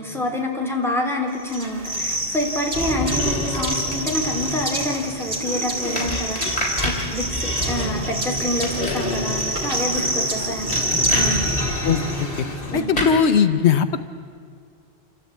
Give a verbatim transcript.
So అది నాకు కొంచెం బాగా అనిపించింది అనమాట. సో ఇప్పటికీ నైన్టీన్ ఎయిటీ సాంగ్స్ వింటే నాకు అంతా అదే కనిపిస్తుంది. థియేటర్కి వెళ్ళాం కదా, బిగ్ పెద్ద స్క్రీన్లో చూసాం కదా అన్నట్టు అవే గుర్తుకొచ్చేస్తాయి. అయితే ఇప్పుడు ఈ జ్ఞాపక